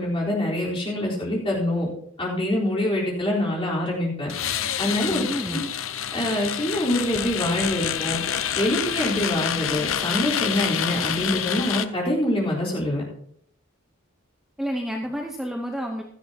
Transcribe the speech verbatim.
மூலியமா தான் நெறைய விஷயங்கள சொல்லி தரணும் அப்படின்னு முடிவு எடுத்துல நான்லாம் ஆரம்பிப்பேன். அதனால வந்து அ சின்ன ஊர்ல எப்படி வாழ்ந்திருக்கோம், வெளிச்சம் எப்படி வாழ்ந்தது, சந்தோஷம்னா என்ன அப்படின்றதெல்லாம் கதை மூலியமா தான் சொல்லுவேன். இல்ல நீங்க அந்த மாரி சொல்லும்போது அவங்களுக்கு